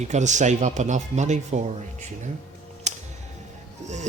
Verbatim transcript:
You've got to save up enough money for it, you know.